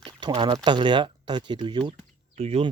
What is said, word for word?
thông án là tờ đấy á, tờ chỉ tụi yút tụi yun